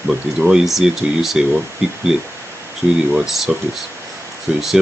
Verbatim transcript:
but it's more easier to use a what big plane through the what surface. So you say